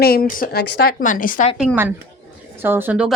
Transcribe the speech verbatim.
names, nag-start man, starting man. So, sundugan